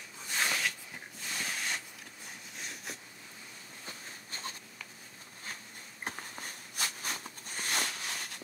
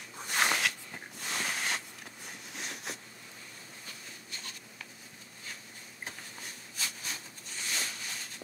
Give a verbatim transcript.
(no speech)